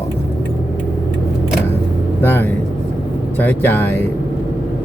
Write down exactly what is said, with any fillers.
ได้ใช้จ่าย